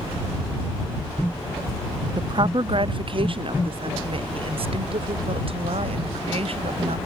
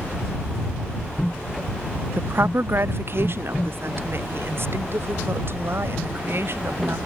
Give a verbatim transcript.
The proper gratification of the sentiment he instinctively felt to lie in the creation of nothing.